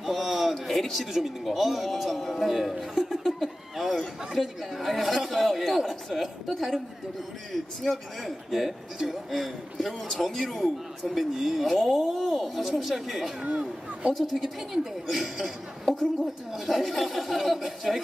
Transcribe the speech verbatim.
아, 네. 에릭 씨도 좀 있는 거. 아, 네, 감사합니다. 예. 아, 그러니까요. 아, 예, 알았어요. 예, 또, 알았어요. 또 다른 분들은 우리 승엽이는 예, 그죠? 예, 배우 정희루 선배님. 오, 아, 처음 시작해. 어, 저 되게 팬인데. 어, 그런 것 같아요. 네.